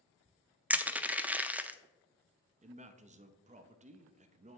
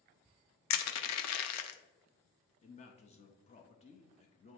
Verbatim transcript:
In matters of property, acknowledge